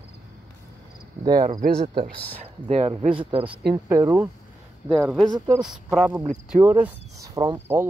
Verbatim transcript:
They are visitors. They are visitors in Peru. They are visitors, probably tourists from all